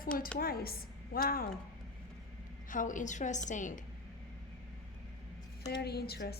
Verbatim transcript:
full twice. Wow, how interesting, very interesting.